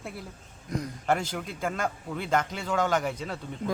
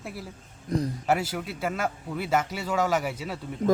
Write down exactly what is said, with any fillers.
गेले. कारण शेवटी त्यांना पूर्वी दाखले जोडावं लागायचे ना. तुम्ही